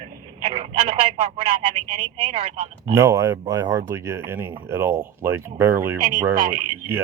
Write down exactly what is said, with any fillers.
On the side part, we're not having any pain, or it's on the side? No, I I hardly get any at all. Like barely, any rarely. Yeah.